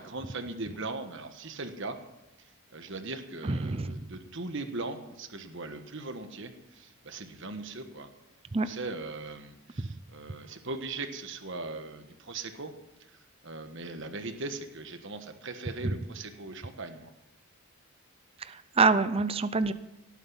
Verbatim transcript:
grande famille des blancs, alors si c'est le cas, je dois dire que de tous les blancs, ce que je bois le plus volontiers, bah, c'est du vin mousseux, quoi. Ouais. Tu sais, euh, euh, c'est pas obligé que ce soit euh, du prosecco, euh, mais la vérité, c'est que j'ai tendance à préférer le prosecco au champagne, moi. Ah ouais, moi le champagne, je